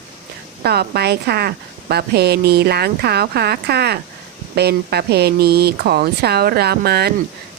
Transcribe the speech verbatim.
ต่อไปค่ะประเพณีล้างเท้าพระค่ะเป็นประเพณีของชาวรามัน